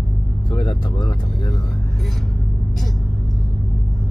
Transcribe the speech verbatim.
Tuve tanta madre hasta mañana.